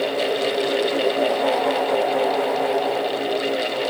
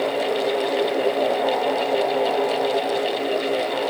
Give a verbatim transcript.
(no speech)